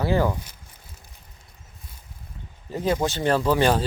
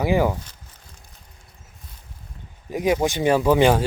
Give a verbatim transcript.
강해요. 여기에 보시면 보면